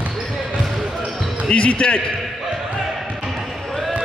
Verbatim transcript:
Easy tech.